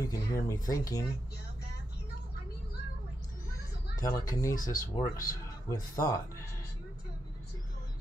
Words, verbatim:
You can hear me thinking. Telekinesis works with thought.